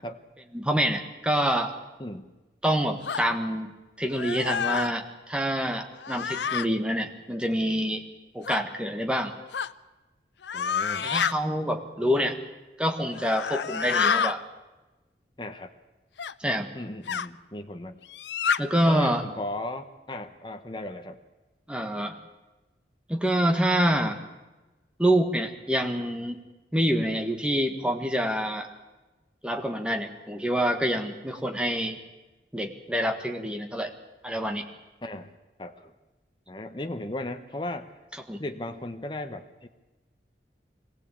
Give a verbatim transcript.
ครับเป็นพ่อแม่เนี่ยก็อืมต้องแบบตามเทคโนโลยีให้ทันว่าถ้านำเทคโนโลยีมาเนี่ยมันจะมีโอกาสเกิดอะไรได้บ้างอืมแต่ถ้าเขาแบบรู้เนี่ยก็คงจะควบคุมได้ดีมากกว่าอ่าครับใช่ครับอืมอืมอืมมีผลมากแล้วก็แล้วผมขออ่าอ่าคุณยายก่อนเลยครับเอ่อแล้วก็ถ้าลูกเนี่ยยังไม่อยู่ในอายุที่พร้อมที่จะรับกับมันได้เนี่ยผมคิดว่าก็ยังไม่ควรให้เด็กได้รับเทคโนโลยีนั้นเท่าไหร่อะไรวันนี้อ่าครับอ่านี่ผมเห็นด้วยนะเพราะว่าครับผมเด็กบางคนก็ได้แบบ